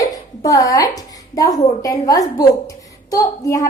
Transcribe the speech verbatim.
but the hotel was booked. तो यहाँ